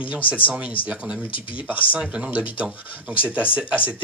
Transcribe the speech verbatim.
un million sept cent mille, c'est-à-dire qu'on a multiplié par cinq le nombre d'habitants. Donc c'est à, à cette